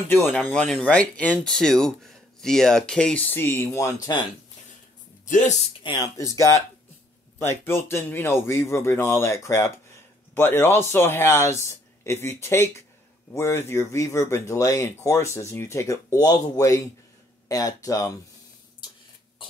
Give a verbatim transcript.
I'm doing, I'm running right into the uh, K C one ten. This amp has got like built-in, you know, reverb and all that crap, but it also has, if you take where your reverb and delay and chorus is, and you take it all the way at um,